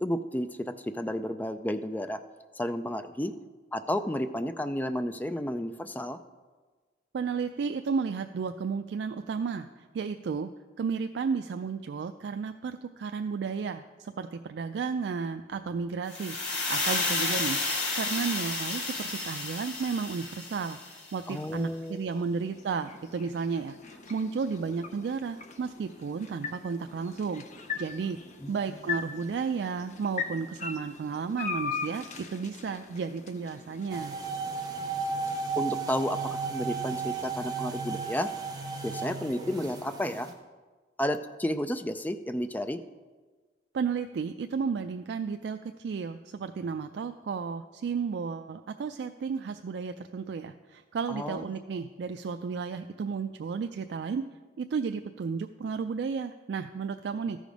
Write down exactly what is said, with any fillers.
Itu bukti cerita-cerita dari berbagai negara saling mempengaruhi atau kemiripannya kan nilai manusia yang memang universal. Peneliti itu melihat dua kemungkinan utama, yaitu kemiripan bisa muncul karena pertukaran budaya seperti perdagangan atau migrasi, atau bisa juga nih karena nilai seperti keadilan memang universal. Motif anak tiri Oh, yang menderita itu misalnya ya muncul di banyak negara meskipun tanpa kontak langsung. Jadi, baik pengaruh budaya maupun kesamaan pengalaman manusia itu bisa jadi penjelasannya. untuk tahu apakah kemiripan cerita karena pengaruh budaya, biasanya peneliti melihat apa ya? Ada ciri khusus gak sih yang dicari? Peneliti itu membandingkan detail kecil seperti nama tokoh, simbol, atau setting khas budaya tertentu ya. Kalau detail unik Oh, nih dari suatu wilayah itu muncul di cerita lain, itu jadi petunjuk pengaruh budaya. Nah, menurut kamu nih,